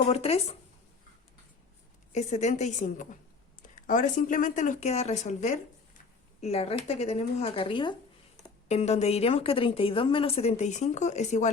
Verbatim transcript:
por tres es setenta y cinco. Ahora simplemente nos queda resolver la resta que tenemos acá arriba, en donde diremos que treinta y dos menos setenta y cinco es igual